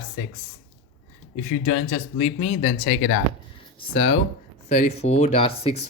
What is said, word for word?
six. If you don't just believe me, then check it out. So thirty-four point six